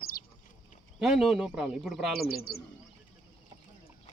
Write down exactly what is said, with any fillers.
No no problem, ఇప్పుడు problem లేదు.